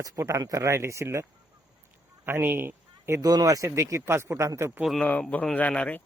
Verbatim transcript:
पाच फूट अंतर राहिले शिल्लक आणि हे दोन वर्षात देखील पाच फूट अंतर पूर्ण भरून जाणार आहे।